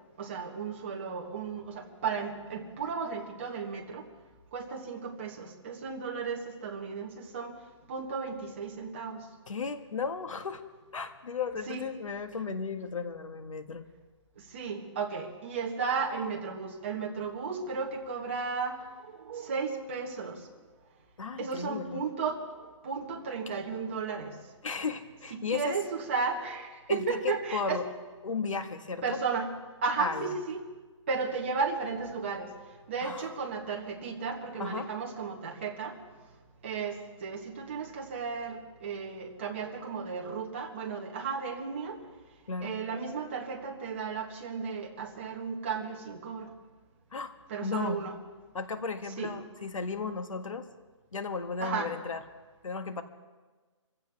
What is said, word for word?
O sea, un suelo, un, o sea, para el puro boletito del metro cuesta cinco pesos. Eso en dólares estadounidenses son punto veintiséis centavos. ¿Qué? No. Dios, entonces sí. Me va a convenir trasladarme en metro. Sí, ok. Y está el Metrobús. El Metrobús creo que cobra seis pesos. Ah, esos sí. son punto, punto treinta y un dólares. Si ¿Y quieres es usar el ticket por un viaje, ¿cierto? Persona. Ajá, ah, sí, sí, sí. Pero te lleva a diferentes lugares. De hecho, con la tarjetita, porque Ajá. manejamos como tarjeta, este, si tú tienes que hacer, eh, cambiarte como de ruta, bueno, de, ajá, de línea, claro. eh, la misma tarjeta te da la opción de hacer un cambio sin cobro. Pero solo no. uno. Acá, por ejemplo, sí. si salimos nosotros, ya no volvemos Ajá. a volver a entrar. Tenemos que pagar.